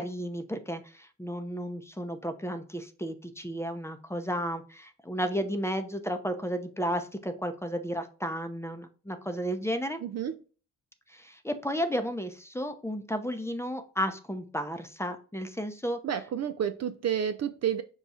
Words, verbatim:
carini perché non non sono proprio antiestetici, è una cosa una via di mezzo tra qualcosa di plastica e qualcosa di rattan, una una cosa del genere. Mh-mh. E poi abbiamo messo un tavolino a scomparsa, nel senso Beh, comunque tutte tutte ide